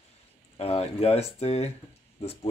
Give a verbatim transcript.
Uh, ya este, después